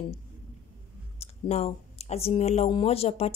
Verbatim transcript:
Now, Azimio la Umoja Party